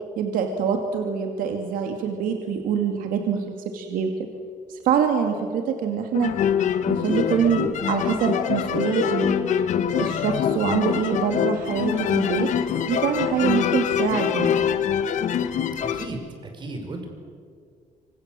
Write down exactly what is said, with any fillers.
يبدأ التوتر ويبدأ الزعيق في البيت ويقول حاجات ما خلصتش ليه وكده. بس فعلًا يعني فكرتك إن إحنا نخلّي كلّه على حسب مسؤولية الشخص وعنده إيه برّه حياته في البيت، دي فعلًا حاجة ممكن تساعد يعني. أكيد، أكيد، وأنتم